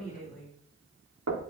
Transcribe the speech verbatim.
immediately.